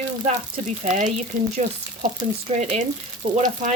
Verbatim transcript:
that, to be fair, you can just pop them straight in, but what I find